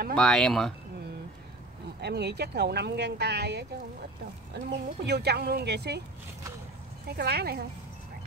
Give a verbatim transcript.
Ba em hả? Ừ. Em nghĩ chắc đầu năm gang tay á chứ không ít đâu. Anh muốn múc vô trong luôn kìa xí. Thấy cái lá này không?